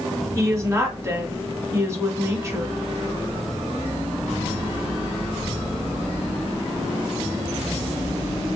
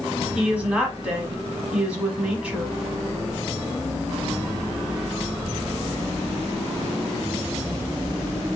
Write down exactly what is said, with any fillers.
He is not dead. He is with nature.